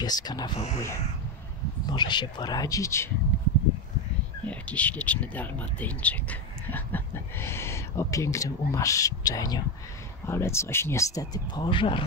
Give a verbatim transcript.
Pieska nawołuje. Może się poradzić? Jaki śliczny dalmatyńczyk. O pięknym umaszczeniu. Ale coś niestety pożarł.